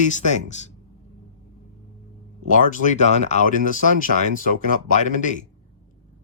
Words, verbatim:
these things. Largely done out in the sunshine, soaking up vitamin D.